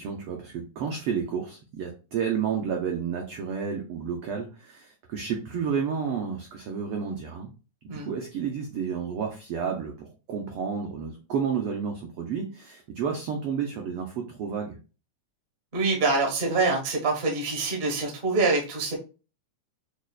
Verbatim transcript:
Tu vois? Parce que quand je fais les courses, il y a tellement de labels naturels ou local que je sais plus vraiment ce que ça veut vraiment dire, hein. Du coup, Mmh. est-ce qu'il existe des endroits fiables pour comprendre nos comment nos aliments sont produits et tu vois, sans tomber sur des infos trop vagues? Oui, bah, alors c'est vrai, hein, que c'est parfois difficile de s'y retrouver avec tous ces